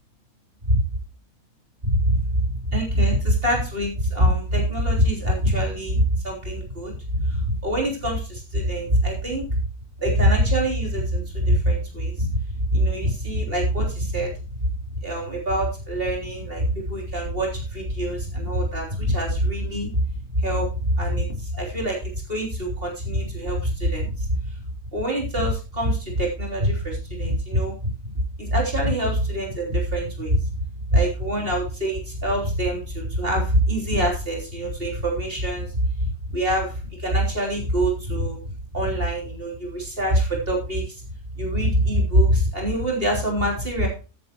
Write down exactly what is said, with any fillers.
Okay, to start with, um, technology is actually something good. But when it comes to students, I think they can actually use it in two different ways. You know, you see, like what you said, um, about learning, like people you can watch videos and all that, which has really helped, and it's I feel like it's going to continue to help students. But when it does comes to technology for students, you know, it actually helps students in different ways. Like one, I would say it helps them to to have easy access, you know, to informations. We have you can actually go to online, you know, you research for topics, you read ebooks, and even there are some material.